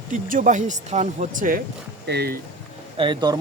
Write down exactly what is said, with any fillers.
ঐতিহ্যবাহী স্থান হচ্ছে এই ধর্ম